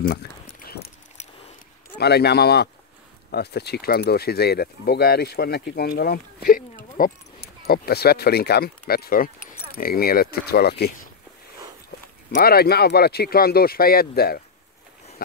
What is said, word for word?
Maradj már, mama! Azt a csiklandós izédet. Bogár is van neki, gondolom. Hopp, hopp, ezt vedd fel inkább, vedd fel. Még mielőtt itt valaki. Maradj már avval a csiklandós fejeddel!